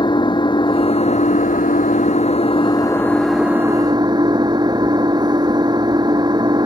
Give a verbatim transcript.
(no speech)